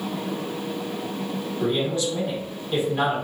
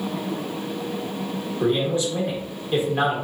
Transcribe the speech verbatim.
Brienne was winning, if not